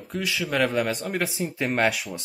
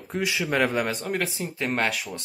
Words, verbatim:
Külső merevlemez, amire szintén máshol